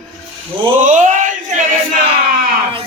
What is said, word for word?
Om Jagannadh.